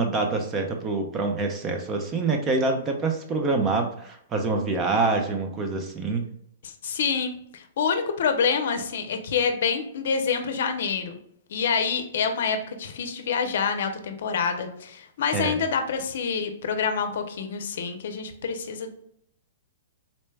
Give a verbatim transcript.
uma data certa para um recesso assim, né? Que aí dá até para se programar, fazer uma viagem, uma coisa assim. Sim. O único problema, assim, é que é bem em dezembro, janeiro. E aí é uma época difícil de viajar, né? Alta temporada. Mas ainda É. dá para se programar um pouquinho, sim, que a gente precisa